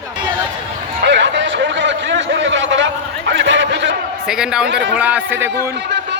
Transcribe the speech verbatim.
Second রাউন্ডের ঘোড়া আসছে দেখুন।